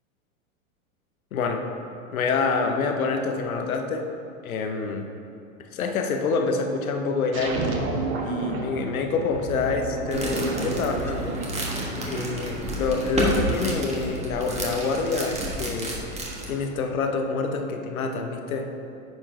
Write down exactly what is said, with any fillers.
Bueno, me voy a, voy a poner estos que me anotaste. Em, ¿sabes que hace poco empecé a escuchar un poco de live y me, me copo? O sea, es, te- me gusta bastante. Eh, lo, lo que tiene la, la guardia es que tiene estos ratos muertos que te matan, ¿viste?